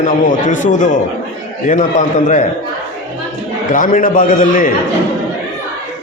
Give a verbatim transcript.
ನಾವು ತಿಳಿಸುವುದು ಏನಪ್ಪ ಅಂತಂದರೆ ಗ್ರಾಮೀಣ ಭಾಗದಲ್ಲಿ